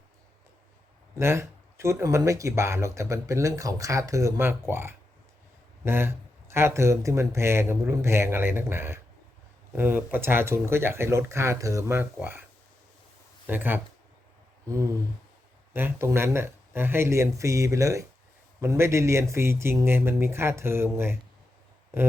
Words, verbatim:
นะชุดมันไม่กี่บาทหรอกแต่มันเป็นเรื่องของค่าเทอมมากกว่านะค่าเทอมที่มันแพงไม่รู้แพงอะไรนักหนาเออประชาชนก็อยากให้ลดค่าเทอมมากกว่านะครับอืมนะตรงนั้นน่ะนะให้เรียนฟรีไปเลยมันไม่ได้เรียนฟรีจริงไงมันมีค่าเทอมไง